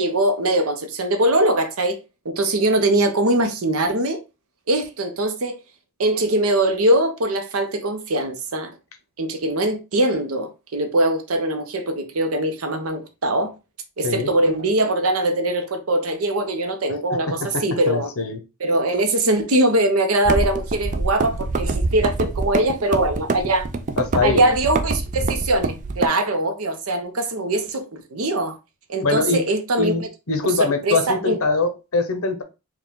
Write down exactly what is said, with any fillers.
llegó medio Concepción de pololo, ¿cachai? Entonces yo no tenía cómo imaginarme esto. Entonces, entre que me dolió por la falta de confianza, entre que no entiendo que le pueda gustar a una mujer, porque creo que a mí jamás me han gustado, excepto sí. por envidia, por ganas de tener el cuerpo de otra yegua que yo no tengo, una cosa así, pero, sí. pero en ese sentido me, me agrada ver a mujeres guapas porque quisiera ser como ellas, pero bueno, allá, allá Dios y sus decisiones. Claro, obvio, o sea, nunca se me hubiese ocurrido. Entonces, bueno, y, esto a mí y, me... Discúlpame, ¿tú has intentado, has intentado,